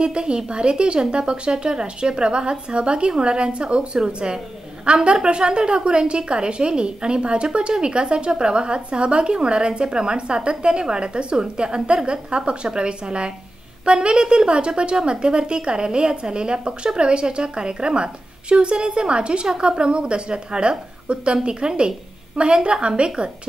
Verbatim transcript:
इथेही भारतीय जनता पक्षाच्या राष्ट्रीय प्रवाहात सहभागी होणाऱ्यांचा ओघ सुरूच आहे। आमदार प्रशांत ठाकूर यांची कार्यशैली आणि भाजपच्या विकासाच्या प्रवाहात सहभागी होणाऱ्यांचे प्रमाण सातत्याने वाढत असून त्या अंतर्गत हा पक्षप्रवेश झाला आहे। पनवेल येथील भाजपच्या मध्यवर्ती कार्यालयात झालेल्या पक्षप्रवेशाच्या कार्यक्रमात शिवसेनेचे माजी शाखा प्रमुख दशरथ हाडप, उत्तम तिखंडे, महेंद्र आंबेकर,